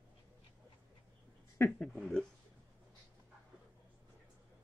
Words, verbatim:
This.